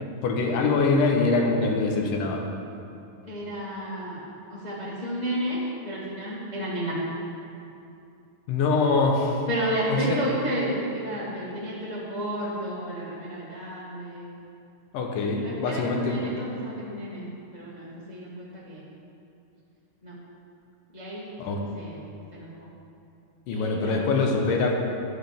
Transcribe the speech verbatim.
Porque algo era y era como que me decepcionaba. Era, o sea, parecía un nene, pero al final era nena. No, Pero de o aspecto, sea, viste, era, te- tenía el pelo corto, la remera grande. ok, Me, me era como un nene, básicamente, todos pensaban que era un nene, pero bueno, después se dieron cuenta que no. Y ahí como que oh, se, se enojó. y bueno, Y pero después lo supera